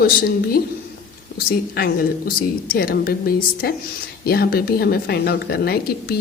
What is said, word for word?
Question भी उसी angle उसी थ्योरम पे बेस्ड है। यहाँ पे भी हमें फाइंड आउट करना है कि पी